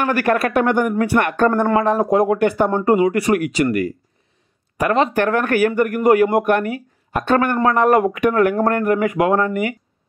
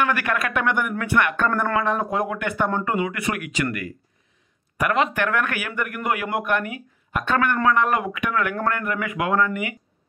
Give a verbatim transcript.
నది కరకట్ట మీద నిర్మించిన అక్రమ నిర్మాణాలను కూలగొట్టేస్తామంటూ నోటీసులు ఇచ్చింది. తర్వాత తెర వెనక ఏం జరిగిందో ఏమో కానీ అక్రమ నిర్మాణాల్లో ఒకటైన లింగమనేని రమేష్ భవనాన్ని